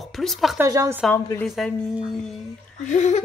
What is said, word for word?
Plus partager ensemble, les amis.